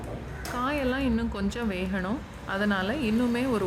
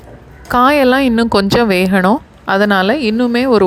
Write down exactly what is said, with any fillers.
காயெல்லாம் இன்னும் கொஞ்சம் வேகணும், அதனால் இன்னுமே ஒரு